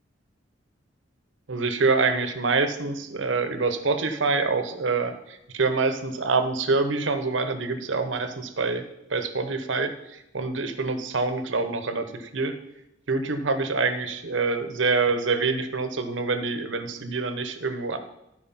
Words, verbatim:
Also ich höre eigentlich meistens äh, über Spotify, auch äh, ich höre meistens abends Hörbücher und so weiter, die gibt es ja auch meistens bei, bei Spotify und ich benutze Soundcloud noch relativ viel. YouTube habe ich eigentlich äh, sehr, sehr wenig benutzt, also nur wenn die, wenn es die Lieder nicht irgendwo